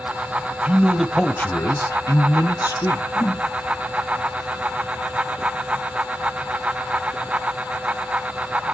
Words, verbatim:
You know the poulterers in the next street?